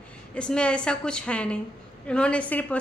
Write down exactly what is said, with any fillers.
इसमें ऐसा कुछ है नहीं। इन्होंने सिर्फ